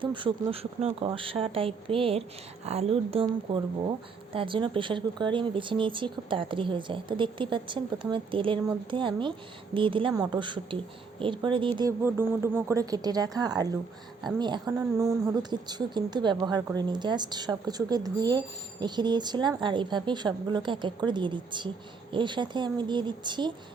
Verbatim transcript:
একদম শুকনো শুকনো কষা টাইপের আলুর দম করব, তার জন্য প্রেশার কুকারই আমি বেছে নিয়েছি, খুব তাড়াতাড়ি হয়ে যায়। তো দেখতেই পাচ্ছেন প্রথমে তেলের মধ্যে আমি দিয়ে দিলাম মটরশুঁটি, এরপরে দিয়ে দেবো ডুমো ডুমো করে কেটে রাখা আলু। আমি এখনও নুন হলুদ কিচ্ছু কিন্তু ব্যবহার করিনি, জাস্ট সব কিছুকে ধুয়ে রেখে দিয়েছিলাম আর এইভাবেই সবগুলোকে এক এক করে দিয়ে দিচ্ছি। এর সাথে আমি দিয়ে দিচ্ছি